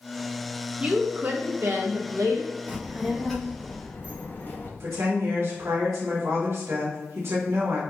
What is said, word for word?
You could have been the blade. I don't know. For ten years prior to my father's death, he took no action.